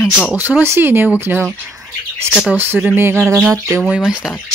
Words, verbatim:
なんか恐ろしい値動きの仕方をする銘柄だなって思いました。